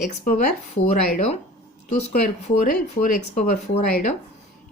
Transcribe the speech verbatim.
X power four ஆகிடும். Two ஸ்கொயருக்கு four, four X power four ஆகிடும்.